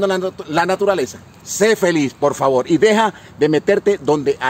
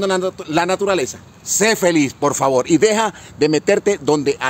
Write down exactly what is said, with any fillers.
la naturaleza. Sé feliz, por favor, y deja de meterte donde hay